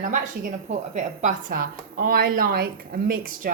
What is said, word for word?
And I'm actually going to put a bit of butter. I like a mixture